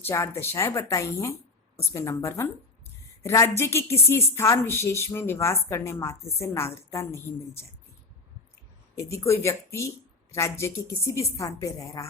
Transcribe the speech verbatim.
चार दशाएं बताई हैं। उसमें नंबर वन, राज्य के किसी स्थान विशेष में निवास करने मात्र से नागरिकता नहीं मिल जाती। यदि कोई व्यक्ति राज्य के किसी भी स्थान पर रह रहा